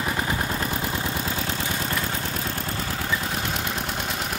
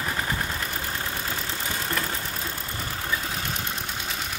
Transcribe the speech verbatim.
(no speech)